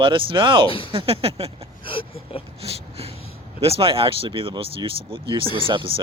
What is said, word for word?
let us know. This might actually be the most useless, useless episode.